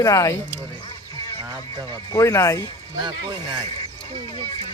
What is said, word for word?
নাই কই নাই না কই নাই।